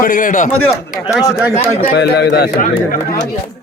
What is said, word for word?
എല്ലാവിധ ആശംസകളും.